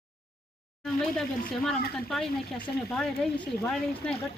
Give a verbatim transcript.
मैदा Ben से અમારા મકાન પાડી નાખ્યા છે, અમે ભાડે રહી છીએ, ભાડે નહીં ગટ